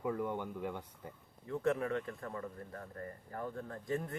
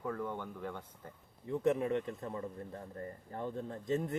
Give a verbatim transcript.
ಕೊಳ್ಳುವ ಒಂದು ವ್ಯವಸ್ಥೆ. ಯುವಕರ ನಡುವೆ ಕೆಲಸ ಮಾಡೋದ್ರಿಂದ ಅಂದರೆ ಯಾವುದನ್ನು ಜೆನ್ಜಿ